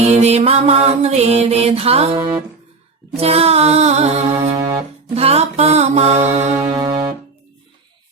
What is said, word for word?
রে মামা রে রে ধা যা ধা পা মা